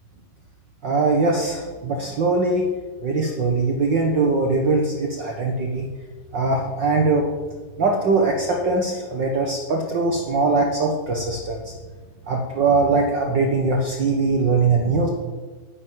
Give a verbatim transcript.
Uh, yes, but slowly, very slowly, you begin to rebuild its identity, uh, and uh, not through acceptance letters, but through small acts of persistence. Up, uh, like updating your C V, learning a new